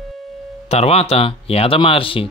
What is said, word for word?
తర్వాత యాదమహర్షి